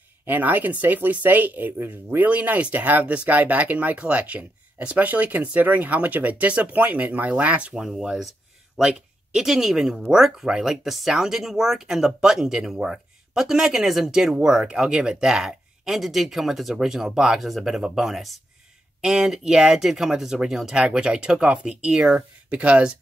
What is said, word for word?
And I can safely say it was really nice to have this guy back in my collection, especially considering how much of a disappointment my last one was. Like, it didn't even work right. Like, the sound didn't work and the button didn't work. But the mechanism did work, I'll give it that. And it did come with its original box as a bit of a bonus. And, yeah, it did come with its original tag, which I took off the ear because